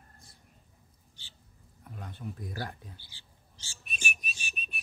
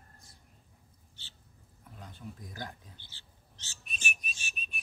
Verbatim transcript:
langsung berak dia.